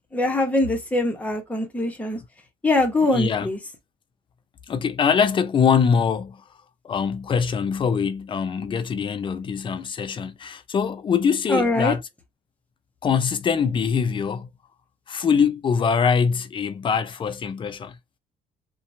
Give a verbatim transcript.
We're having the same uh, conclusions. Yeah, go on, Yeah. please. Okay, uh, let's take one more um, question before we um, get to the end of this um, session. So, would you All say right. that consistent behavior fully overrides a bad first impression?